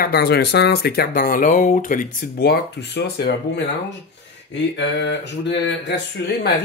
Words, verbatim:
cartes dans un sens, les cartes dans l'autre, les petites boîtes, tout ça, c'est un beau mélange. Et euh, je voudrais rassurer Marie